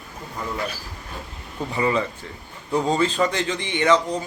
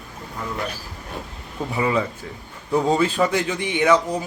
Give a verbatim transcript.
খুব ভালো লাগছে খুব ভালো লাগছে তো ভবিষ্যতে যদি এরকম